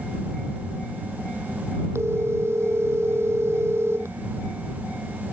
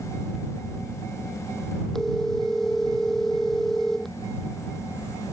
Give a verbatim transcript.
(no speech)